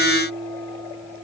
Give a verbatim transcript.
(no speech)